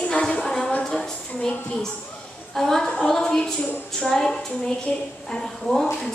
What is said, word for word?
magic and I want us to make peace. I want all of you to try to make it at home and